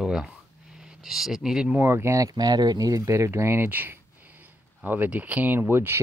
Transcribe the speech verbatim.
soil. Just, it needed more organic matter, it needed better drainage. All the decaying wood